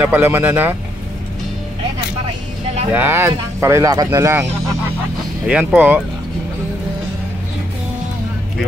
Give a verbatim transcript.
Napalamanan na? Ayan na, para ilalakad Yan, na lang. Para ilakad na lang. Ayan po.